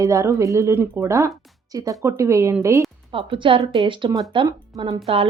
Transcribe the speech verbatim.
ఐదారు వెల్లుల్లిని కూడా చితక్కొట్టి వేయండి. పప్పుచారు టేస్ట్ మొత్తం మనం తాలి